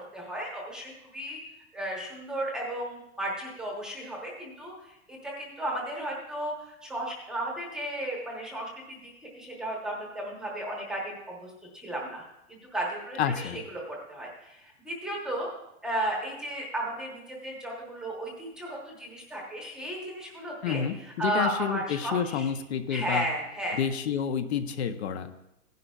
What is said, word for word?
করতে হয়। অবশ্যই খুবই অ্যা সুন্দর এবং মার্জিত অবশ্যই হবে। কিন্তু এটা কিন্তু আমাদের হয়তো সংস আমাদের যে মানে সংস্কৃতির দিক থেকে সেটা হয়তো আমরা তেমনভাবে অনেক আগে অভ্যস্ত ছিলাম না। কিন্তু কাজের প্রয়োজনে আচ্ছা। সেগুলো করতে হয়। দ্বিতীয়ত অ্যা এই যে আমাদের নিজেদের যতগুলো ঐতিহ্যগত জিনিস থাকে সেই জিনিসগুলোতে হুম, হুম। আ যেটা আসলে আমার দেশীয় সবস সংস্কৃতির বা হ্যাঁ, হ্যাঁ। দেশীয় ঐতিহ্যের গড়া।